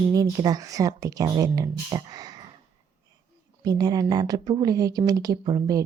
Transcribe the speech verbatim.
ഇനി എനിക്കിതാ ഛർദ്ദിക്കാൻ വരുന്നുണ്ട് കേട്ടോ. പിന്നെ രണ്ടാം ട്രിപ്പ് ഗുളിക കഴിക്കുമ്പോൾ എനിക്ക് എപ്പോഴും പേടി